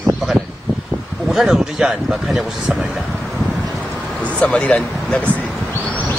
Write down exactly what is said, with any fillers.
ukuthandaza ukuthi njani bakhanya kusisamalira kusisamalira nakasi